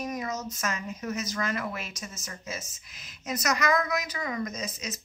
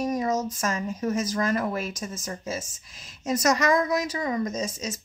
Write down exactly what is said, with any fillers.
year old son who has run away to the circus. And so how we're going to remember this is